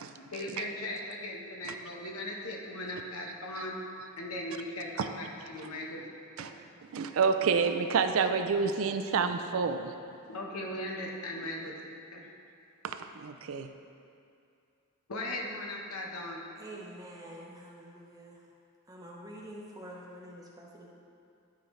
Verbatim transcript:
They'll check again tonight, but we're going to take one of that on, and then we can come back to you, my good. Okay, because I was using Psalm four. Okay, we understand, my good sister. Okay. Go ahead, one of that on. Amen. Hallelujah. Um, I'm reading for, my name is Prophet